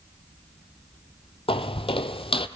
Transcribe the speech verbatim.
(no speech)